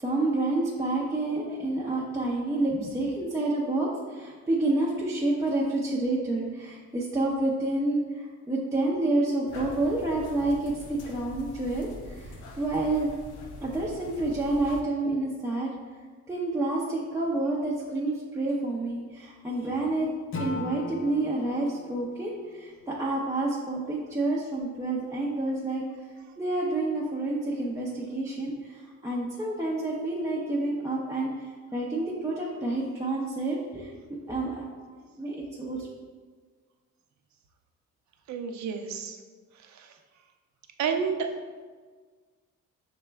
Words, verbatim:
Some brands pack in, in a tiny lipstick inside a box big enough to shape a refrigerator, stuffed within with ten layers of bubble wrap like it's the crown jewel, while others send fragile item in a sad, thin plastic cover that screams pray for me. And when it inevitably arrives broken, the app asks for pictures from twelve angles like they are doing a forensic investigation. And sometimes I feel like giving up and writing the product type transit. Um, it's also Yes. And